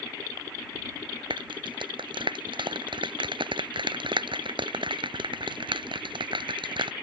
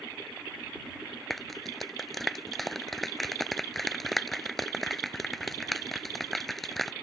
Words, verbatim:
(no speech)